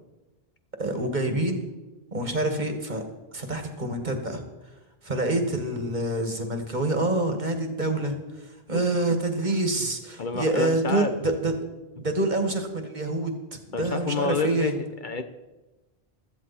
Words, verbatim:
آه، وجايبين ومش عارف ايه. ففتحت الكومنتات بقى، فلقيت ال- الزملكاويه اه نادي الدوله، آه تدليس، انا ما انا يا- آه مش دول ده, عارف. ده, ده دول اوسخ من اليهود، انا مش ده عارف مش هما عارف واخدين ايه. ايه يعني.